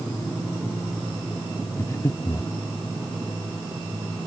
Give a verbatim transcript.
Effectivement.